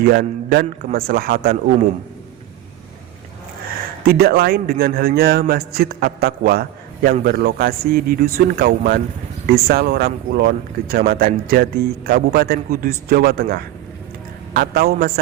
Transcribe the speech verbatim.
dan kemaslahatan umum. Tidak lain dengan halnya Masjid At-Taqwa yang berlokasi di Dusun Kauman, Desa Loram Kulon, Kecamatan Jati, Kabupaten Kudus, Jawa Tengah, atau masa